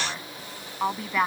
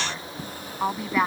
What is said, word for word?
I'll be back.